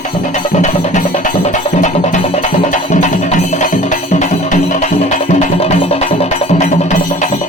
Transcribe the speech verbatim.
(no speech)